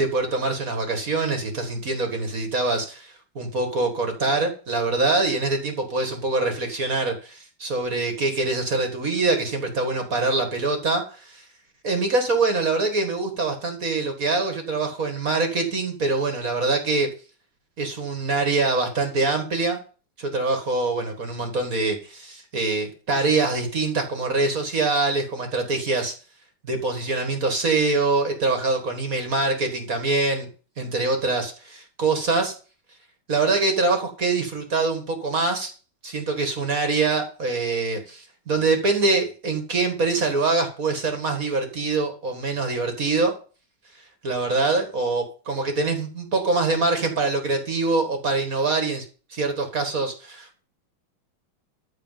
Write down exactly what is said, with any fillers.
de poder tomarse unas vacaciones y estás sintiendo que necesitabas un poco cortar, la verdad, y en este tiempo podés un poco reflexionar sobre qué querés hacer de tu vida, que siempre está bueno parar la pelota. En mi caso, bueno, la verdad que me gusta bastante lo que hago. Yo trabajo en marketing, pero bueno, la verdad que es un área bastante amplia. Yo trabajo, bueno, con un montón de eh, tareas distintas como redes sociales, como estrategias de posicionamiento S E O. He trabajado con email marketing también, entre otras cosas. La verdad que hay trabajos que he disfrutado un poco más. Siento que es un área eh, donde depende en qué empresa lo hagas, puede ser más divertido o menos divertido, la verdad. O como que tenés un poco más de margen para lo creativo o para innovar y en ciertos casos